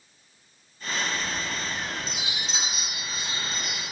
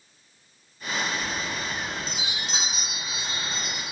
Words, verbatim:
(no speech)